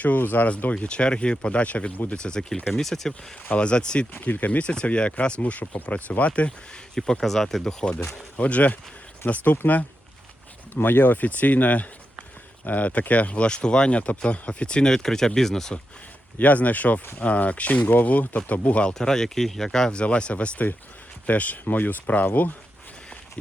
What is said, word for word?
Зараз довгі черги, подача відбудеться за кілька місяців, але за ці кілька місяців я якраз мушу попрацювати і показати доходи. Отже, наступне моє офіційне е, таке влаштування, тобто офіційне відкриття бізнесу. Я знайшов е, кшінгову, тобто бухгалтера, який, яка взялася вести теж мою справу.